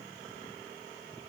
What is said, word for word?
(no speech)